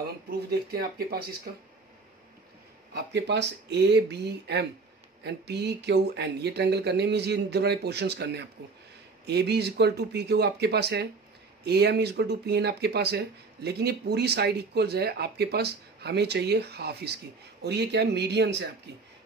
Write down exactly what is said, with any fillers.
अब हम प्रूफ देखते हैं आपके पास इसका। आपके पास A B M and P Q N ये ट्रायंगल करने में ये इधर वाले पोर्शंस करने हैं आपको। A B is equal to P Q आपके पास है, A M is equal to P N आपके पास है, लेकिन ये पूरी साइड इक्वल्स है आपके पास, हमें चाहिए हाफ इसकी, और ये क्या है मीडियंस है आपकी।